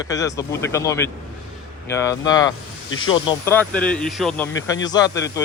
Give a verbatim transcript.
Хозяйство будет экономить на еще одном тракторе, еще одном механизаторе.